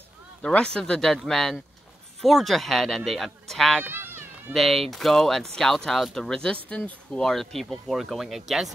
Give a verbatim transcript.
The rest of the dead men forge ahead and they attack. They go and scout out the resistance, who are the people who are going against